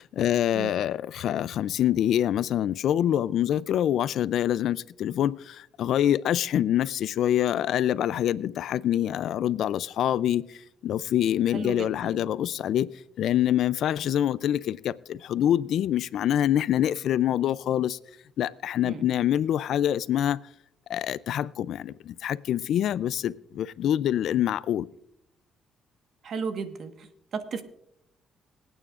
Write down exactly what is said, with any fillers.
آآ خ خمسين دقيقة مثلًا شغل أو مذاكرة وعشر دقايق لازم أمسك التليفون أغي أشحن نفسي شوية، أقلِّب على حاجات بتضحّكني، أرُد على أصحابي، لو في إيميل حلو جالي والّا جدًا. حاجة بابُص عليه، لإن ما ينفعش زي ما قُلت لِك الكبت، الحدود دي مش معناها إن إحنا نقفل الموضوع خالص، لأ إحنا إمم. بنعمل له حاجة اسمها آآ تحكُّم، يعني بنتحكِّم فيها بس بحدود ال المعقول. حلو جدًا. طَب تف